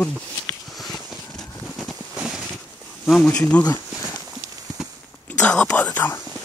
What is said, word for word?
Там очень много. Да, лопаты там.